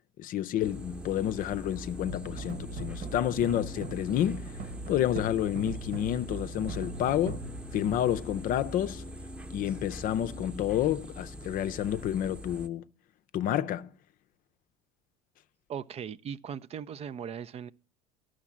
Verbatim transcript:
sí o sí el, podemos dejarlo en cincuenta por ciento. Si nos estamos yendo hacia tres mil, podríamos dejarlo en mil quinientos, hacemos el pago, firmado los contratos y empezamos con todo, realizando primero tu, tu marca. Ok, ¿y cuánto tiempo se demora eso en